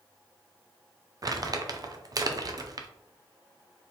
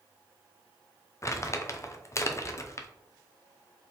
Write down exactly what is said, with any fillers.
(no speech)